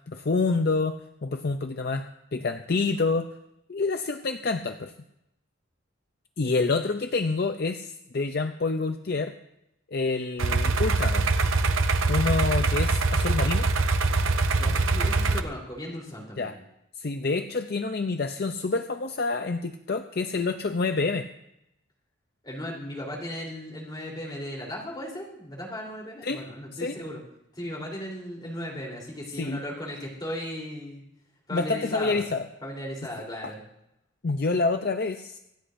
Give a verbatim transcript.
profundo, un perfume un poquito más picantito, y le da cierto encanto al perfume. Y el otro que tengo es de Jean Paul Gaultier, el Ultraman, uno que es azul marino. Sí, lo conozco, bien dulzón también. Ya. Sí, de hecho tiene una imitación súper famosa en TikTok que es el ocho nueve P M. El nueve, mi papá tiene el, el nueve P M de la Tafa, ¿puede ser? ¿La Tafa del nueve P M? Sí, bueno, no estoy sí. seguro. Sí, mi papá tiene el, el nueve P M, así que sí, sí, un olor con el que estoy familiarizado. Bastante familiarizado. Familiarizado, claro. Yo la otra vez